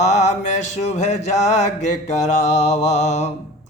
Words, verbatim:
में शुभ यज्ञ करावा।